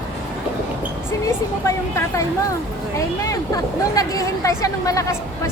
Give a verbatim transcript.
Sinisi mo ba yung tatay mo? Amen. Nung naghihintay siya, nung malakas pa